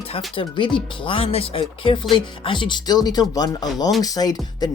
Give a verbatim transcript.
have to really plan this out carefully, as you'd still need to run alongside the